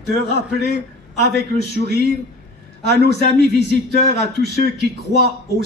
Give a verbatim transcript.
de rappeler avec le sourire à nos amis visiteurs, à tous ceux qui croient aux